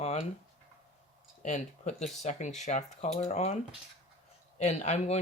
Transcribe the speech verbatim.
on and put the second shaft collar on. And I'm going